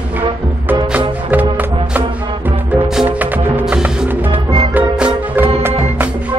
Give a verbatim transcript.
(no speech)